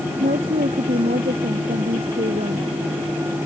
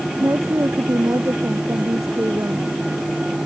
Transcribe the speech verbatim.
Motivated to know the from these programs.